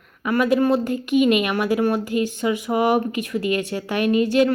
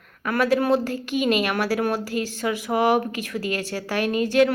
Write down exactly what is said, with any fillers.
আমাদের মধ্যে কি নেই? আমাদের মধ্যে ঈশ্বর সব কিছু দিয়েছে, তাই নিজের